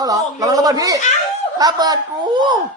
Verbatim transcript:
เหรอระวังระเบิดพี่ระเบิดกู